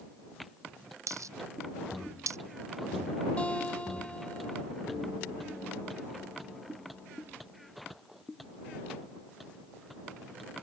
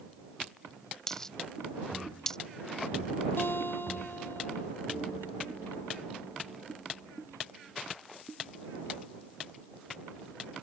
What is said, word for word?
(no speech)